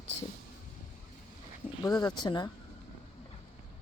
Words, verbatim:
বোঝা যাচ্ছে না।